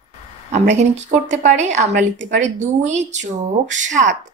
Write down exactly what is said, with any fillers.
আমরা এখানে কি করতে পারি? আমরা লিখতে পারি দুই যোগ সাত।